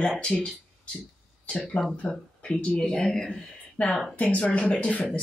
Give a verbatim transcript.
elected to, to plumb for P D again. Yeah. Now, things were a little bit different this